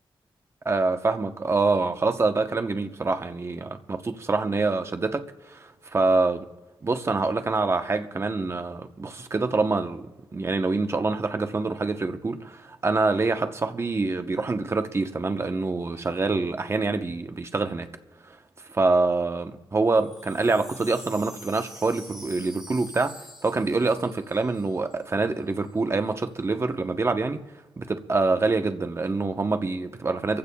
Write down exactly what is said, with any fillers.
آه فاهمك. اه خلاص، ده, ده كلام جميل بصراحة يعني. آه، مبسوط بصراحة ان هي شدتك. فبص انا هقول لك انا على حاجة كمان آه، بخصوص كده، طالما ال- يعني ناويين ان شاء الله نحضر حاجة في لندن وحاجة في ليفربول. انا ليا حد صاحبي بيروح انجلترا كتير تمام، لانه شغال احيانا يعني بي بيشتغل هناك. فهو كان قال لي على القصه دي اصلا لما انا كنت بناقش في حوار ليفر- ليفربول وبتاع. فهو كان بيقول لي اصلا في الكلام انه فنادق ليفربول ايام ماتشات الليفر لما بيلعب يعني بتبقى غاليه جدا، لانه هم بي بتبقى الفنادق